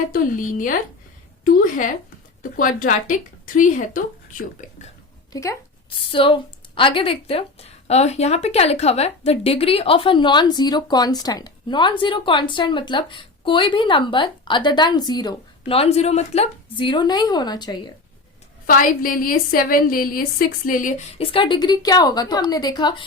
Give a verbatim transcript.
तो linear, to है तो क्वाड्रेटिक, थ्री है तो क्यूबिक। ठीक है, सो so, आगे देखते हैं। uh, यहाँ पे क्या लिखा हुआ है, the degree of a non zero constant. Non zero constant मतलब कोई भी number other than zero. Non zero मतलब जीरो नहीं होना चाहिए। फाइव ले लिए, सेवन ले लिए, सिक्स ले लिए, इसका डिग्री क्या होगा? तो हमने देखा